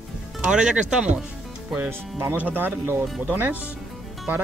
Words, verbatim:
Ahora ya que estamos, pues vamos a atar los botones